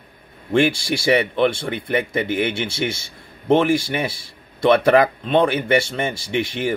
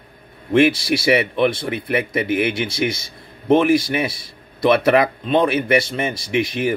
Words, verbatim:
which she said also reflected the agency's bullishness to attract more investments this year.